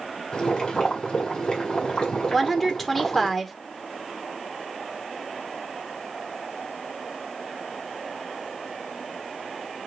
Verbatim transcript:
one hundred twenty-five.